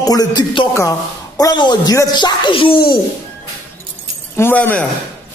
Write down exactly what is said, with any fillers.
pour le TikTok, hein. On l'a en direct chaque jour. Mon mère.